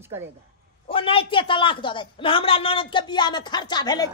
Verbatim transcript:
करेगा ओ नहीं ते तलाक दे दे हमरा ननद के बियाह में खर्चा भेले